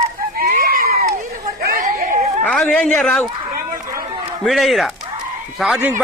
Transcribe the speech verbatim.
ఏం చేయరావు మీడయ్యరా ఛార్జింగ్